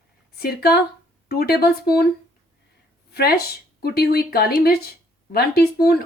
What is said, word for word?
सिरका two tablespoon, fresh कुटी हुई काली मिर्च वन टीस्पून